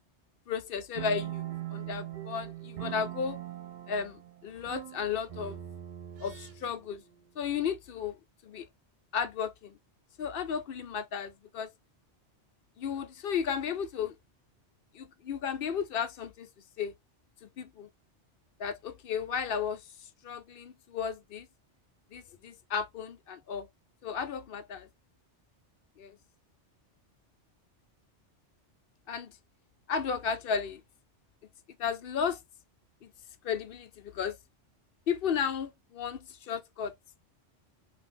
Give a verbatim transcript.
process whereby you've undergone you've undergo um lots and lot of of struggles. So you need to to be hardworking. So hard work really matters because you would so you can be able to you you can be able to have something to say to people that okay, while I was struggling towards this, this this happened and all. So hard work matters. Yes. And hard work actually it's, it's it has lost its credibility because people now want shortcuts.